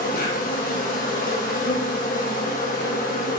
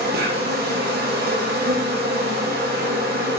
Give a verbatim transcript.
(no speech)